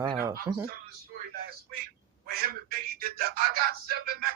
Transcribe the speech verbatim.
And I, I was telling the story last week when him and Biggie did that. I got seven Mac